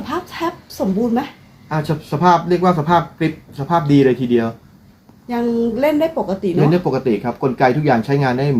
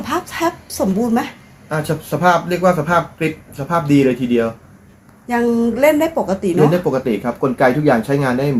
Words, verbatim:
สภาพแทบสมบูรณ์ไหมอ่าสภาพเรียกว่าสภาพกริปสภาพดีเลยทีเดียวยังเล่นได้ปกติเนาะเล่นได้ปกติครับกลไกทุกอย่างใช้งานได้